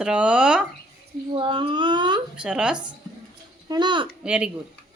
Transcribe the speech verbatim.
ત્ર સરસ very good.